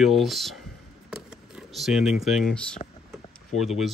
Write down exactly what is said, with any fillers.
wheels, sanding things for the Whiz